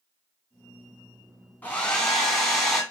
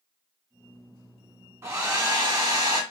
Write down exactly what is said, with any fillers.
(no speech)